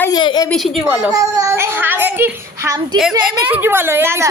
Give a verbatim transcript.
এই যে এবিসিডি বলো, এই হামটি হামটি এবিসিডি বলো।